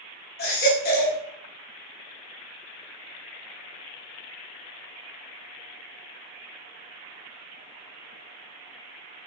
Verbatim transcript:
(no speech)